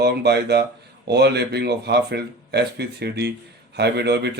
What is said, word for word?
formed by the overlapping of half-filled S p three D hybrid orbital